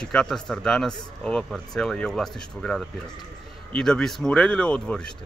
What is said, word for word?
I katastar danas, ova parcela je u vlasništvu grada Pirota. I da bismo uredili ovo dvorište,